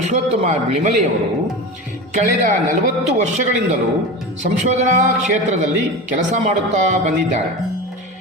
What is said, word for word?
ಅಶ್ವತ್ಥಾಮ ಬಿಳಿಮಲೆಯವರು ಕಳೆದ ನಲವತ್ತು ವರ್ಷಗಳಿಂದಲೂ ಸಂಶೋಧನಾ ಕ್ಷೇತ್ರದಲ್ಲಿ ಕೆಲಸ ಮಾಡುತ್ತಾ ಬಂದಿದ್ದಾರೆ.